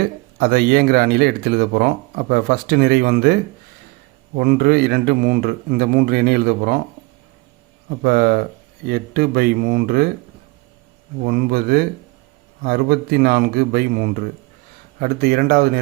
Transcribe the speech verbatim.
அதை இயங்குகிற அணியில் எடுத்து எழுத போகிறோம். அப்போ ஃபஸ்ட்டு நிரை வந்து ஒன்று இரண்டு மூன்று, இந்த மூன்று எண்ணை எழுத போகிறோம். அப்போ எட்டு பை மூன்று ஒன்பது அறுபத்தி நான்கு பை மூன்று. அடுத்து இரண்டாவது